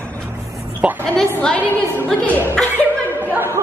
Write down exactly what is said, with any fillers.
Fuck. And this lighting is, look at it. I would go.